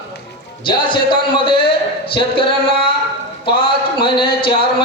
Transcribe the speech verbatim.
ज्या शेतांमध्ये शेतकऱ्यांना पाच महिने चार